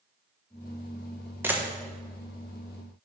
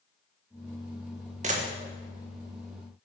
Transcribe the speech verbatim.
(no speech)